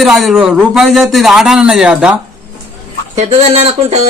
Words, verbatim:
రూపాయి చేస్తే ఇది ఆడానన్నా చేద్దా? పెద్దదన్నా అనుకుంటావు